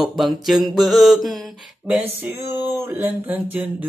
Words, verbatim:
một bằng chân bước bé xíu lên thang trên đường.